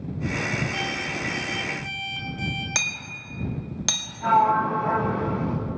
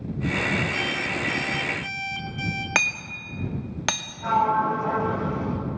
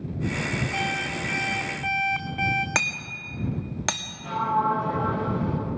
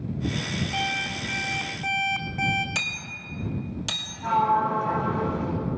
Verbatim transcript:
(no speech)